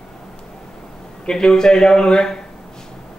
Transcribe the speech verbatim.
કેટલી ઊંચાઈ જવાનું છે?